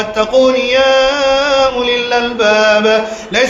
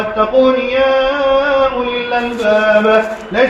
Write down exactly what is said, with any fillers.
واتقون يا أولي الألباب.